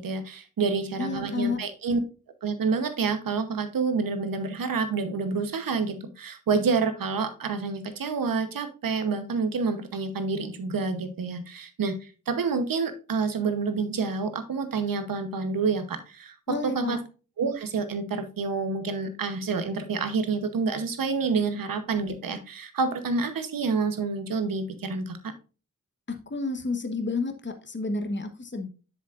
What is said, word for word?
Gitu ya, dari cara Kakak Heeh. nyampein, kelihatan banget ya kalau Kakak tuh bener-bener berharap dan udah berusaha gitu. Wajar kalau rasanya kecewa, capek, bahkan mungkin mempertanyakan diri juga gitu ya. Nah, tapi mungkin, eee, sebelum lebih jauh aku mau tanya pelan-pelan dulu ya, Kak. Waktu Boleh, Kakak Kak. tahu hasil interview mungkin ah, hasil interview akhirnya itu tuh nggak sesuai nih dengan harapan gitu ya, hal pertama apa sih yang langsung muncul di pikiran Kakak? Aku langsung sedih banget, Kak, sebenarnya aku sed